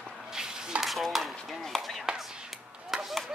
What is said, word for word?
Controlling pants.